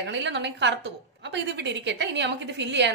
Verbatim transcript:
ഇല്ലെന്നുണ്ടെങ്കിൽ കറുത്തു പോകും. അപ്പൊ ഇത് ഇവിടെ ഇരിക്കട്ടെ. ഇനി നമുക്ക് ഇത് ഫില്ല് ചെയ്യാൻ